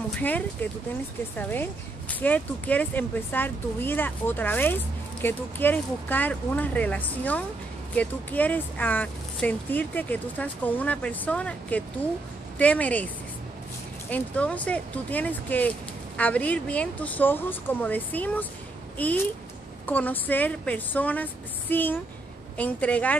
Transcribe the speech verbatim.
Mujer, que tú tienes que saber que tú quieres empezar tu vida otra vez, que tú quieres buscar una relación, que tú quieres uh, sentirte que tú estás con una persona que tú te mereces. Entonces tú tienes que abrir bien tus ojos, como decimos, y conocer personas sin entregar